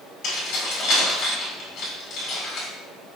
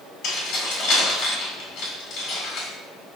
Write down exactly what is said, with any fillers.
(no speech)